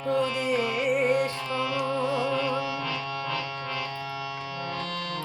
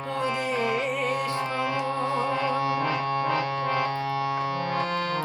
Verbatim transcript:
করে।